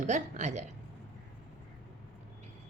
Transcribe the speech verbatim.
कर आ जाए।